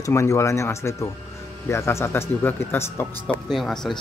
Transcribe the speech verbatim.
cuman jualan yang asli tuh. Di atas-atas juga kita stok-stok tuh yang asli